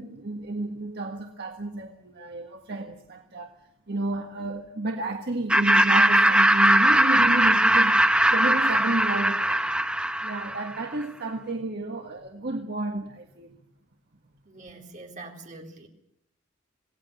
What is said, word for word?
in, in terms of cousins and uh, you know friends, but uh, you know, uh, but actually in job is something really really necessary. twenty-seven years, yeah, that that is something, you know, a good bond, I feel. Yes, yes, absolutely.